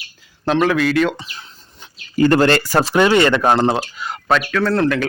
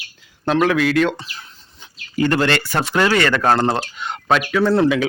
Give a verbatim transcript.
നമ്മളുടെ വീഡിയോ ഇതുവരെ സബ്സ്ക്രൈബ് ചെയ്ത് കാണുന്നവർ പറ്റുമെന്നുണ്ടെങ്കിൽ